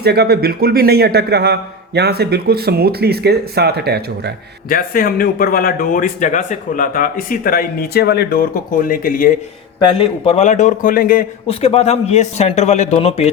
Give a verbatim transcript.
जगह पे बिल्कुल भी नहीं अटक रहा, यहाँ से बिल्कुल स्मूथली इसके साथ अटैच हो रहा है। जैसे हमने ऊपर वाला डोर इस जगह से खोला था, इसी तरह ही नीचे वाले डोर को खोलने के लिए पहले ऊपर वाला डोर खोलेंगे, उसके बाद हम ये सेंटर वाले दोनों पेज